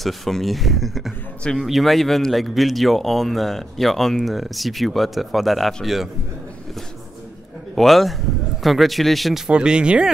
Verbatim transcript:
for me. So you might even like build your own uh, your own uh, C P U bot uh, for that after. Yeah. Well, congratulations for yep. being here.